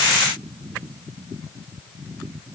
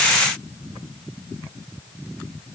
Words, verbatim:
(no speech)